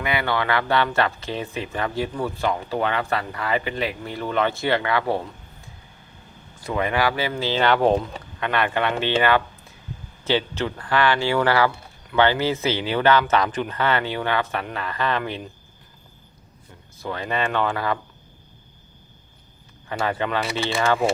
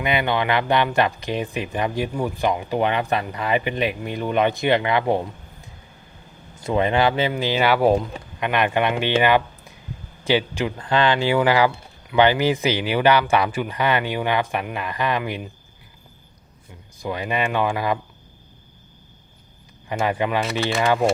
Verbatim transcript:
แน่นอนนะครับด้ามจับ เค สิบ นะครับยึดหมุดสองตัวนะครับสันท้ายเป็นเหล็กมีรูร้อยเชือกนะครับผมสวยนะครับเล่มนี้นะครับผมขนาดกำลังดีนะครับ เจ็ดจุดห้า นิ้วนะครับใบมีดสี่นิ้วด้าม สามจุดห้า นิ้วนะครับสันหนาห้ามิลสวยแน่นอนนะครับขนาดกำลังดีนะครับผม